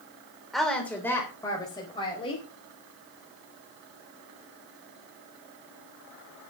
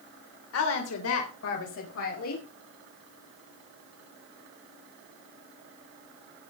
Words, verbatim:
I'll answer that, Barbara said quietly.